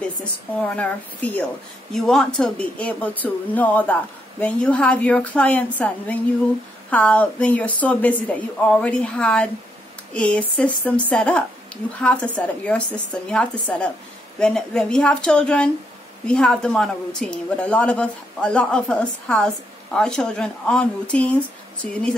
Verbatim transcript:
business owner feel. You want to be able to know that when you have your clients and when you have, when you're so busy that you already had a system set up. You have to set up your system. You have to set up. When when we have children, we have them on a routine. But a lot of us, a lot of us has our children on routines. So you need to